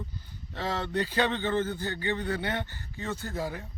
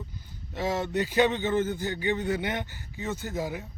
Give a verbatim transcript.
ਦੇਖਿਆ ਵੀ ਕਰੋ, ਜਿੱਥੇ ਅੱਗੇ ਵੀ ਦਿੰਦੇ ਆ ਕਿ ਉੱਥੇ ਜਾ ਰਹੇ ਆ।